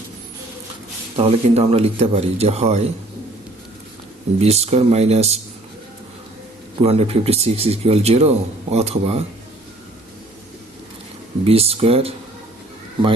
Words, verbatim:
তাহলে কিন্তু আমরা লিখতে পারি যে হয় B square minus two hundred fifty six equal zero অথবা বি স্কোয়ার